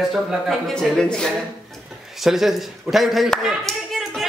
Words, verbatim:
Best of luck. आपका challenge क्या है? चलिए चलिए उठाइए उठाइए उठाइए।